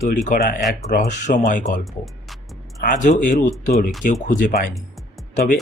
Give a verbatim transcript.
তৈরি করা এক রহস্যময় গল্প। আজও এর উত্তর কেউ খুঁজে পায়নি। তবে